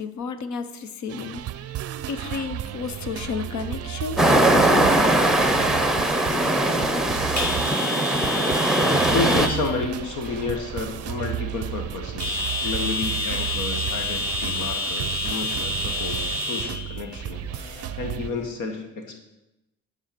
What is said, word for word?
rewarding as receiving. It reinforces social connection. In summary, souvenirs serve multiple purposes: memory anchors, identity markers, emotional support, social connection, and even self